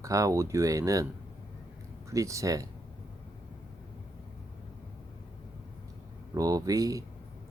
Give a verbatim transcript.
카 오디오에는 프리셋, 로비,